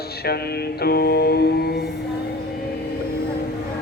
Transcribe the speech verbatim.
पश्यन्तु